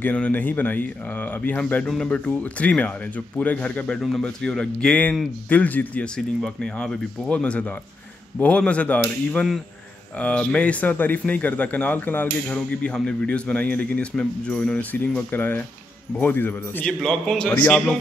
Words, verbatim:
इन्होंने नहीं बनाई। अभी हम बेडरूम नंबर टू थ्री में आ रहे हैं, जो पूरे घर का बेडरूम नंबर थ्री, और अगेन दिल जीत लिया सीलिंग वर्क ने यहाँ पे भी। बहुत मज़ेदार, बहुत मज़ेदार। इवन Uh, मैं इस तरह तारीफ़ नहीं करता, कनाल कनाल के घरों की भी हमने वीडियोस बनाई हैं, लेकिन इसमें जो इन्होंने सीलिंग वर्क कराया है बहुत ही ज़बरदस्त। ये ब्लॉक कौन सा है?